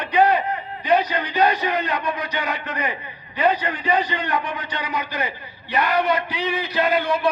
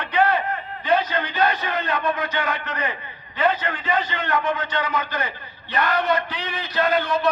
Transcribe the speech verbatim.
ದೇಶ ವಿದೇಶಗಳಲ್ಲಿ ಅಪಪ್ರಚಾರ ಆಗ್ತದೆ, ದೇಶ ವಿದೇಶಗಳಲ್ಲಿ ಅಪಪ್ರಚಾರ ಮಾಡ್ತಾರೆ. ಯಾವ ಟಿವಿ ಚಾನೆಲ್ ಒಬ್ಬ